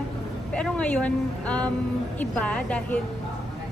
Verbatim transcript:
Pero ngayon, um, iba dahil